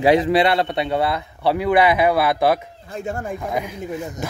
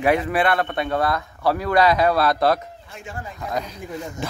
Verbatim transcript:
guys मेरा वाला पतंगवा हम ही उड़ाए हैं वहाँ तक